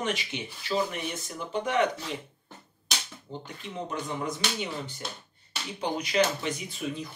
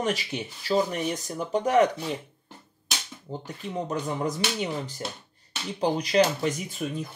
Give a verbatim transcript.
Пленочки черные, если нападают, мы вот таким образом размениваемся и получаем позицию не хуже.